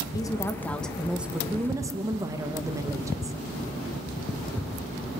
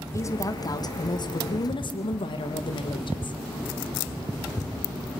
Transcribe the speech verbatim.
is without doubt the most voluminous woman writer of the Middle Ages.